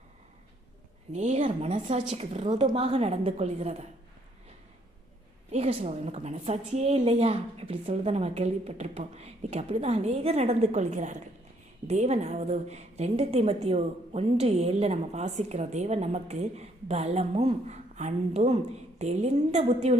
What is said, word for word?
ரேகர் மனசாட்சிக்கு விரோதமாக நடந்து கொள்கிறதா? ரேகர் சொல்லுவோம், எனக்கு மனசாட்சியே இல்லையா அப்படி சொல்லுதான் நம்ம கேள்விப்பட்டிருப்போம். இன்றைக்கி அப்படி தான் அநேகர் நடந்து கொள்கிறார்கள். தேவன் அதாவது ரெண்டு தீமோத்தேயு ஒன்று ஏழில் நம்ம வாசிக்கிறோம், தேவன் நமக்கு பலமும் அன்பும் தெளிந்த புத்தி